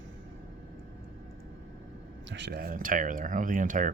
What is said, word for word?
I should add an entire there. I don't think an entire